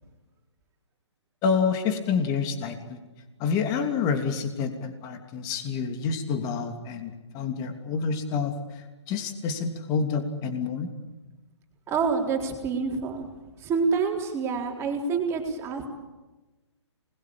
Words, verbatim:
So, shifting gears slightly, have you ever revisited an artist you used to love and found their older stuff just doesn't hold up anymore? Oh, that's painful. Sometimes, yeah, I think it's af-